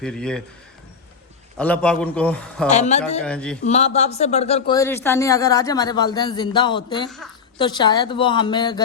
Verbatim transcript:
फिर ये अल्लाह पाक उनको अहमद माँ बाप से बढ़कर कोई रिश्ता नहीं। अगर आज हमारे वालिदैन जिंदा होते तो शायद वो हमें